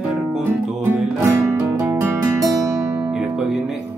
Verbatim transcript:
con todo el alma. Y después viene